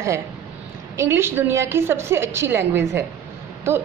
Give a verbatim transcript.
है। इंग्लिश दुनिया की सबसे अच्छी लैंग्वेज है। तो